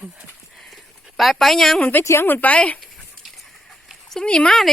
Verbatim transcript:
ไปไปยังหุ่นไปเที่ยงหุ่นไปซุมนี่มาเลย